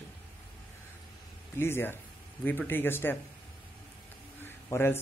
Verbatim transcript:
please यार, we have to take a step, or else